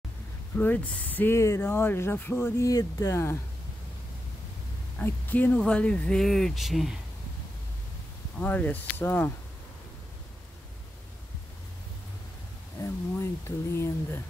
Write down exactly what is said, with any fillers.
Flor de cera, olha, já florida. Aqui no Vale Verde. Olha só. É muito linda.